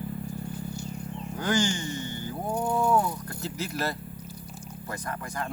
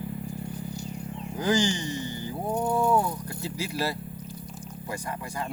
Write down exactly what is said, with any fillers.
เฮ้ยโอ้กระจิบดิดเลยปล่อยสะปล่อยสะ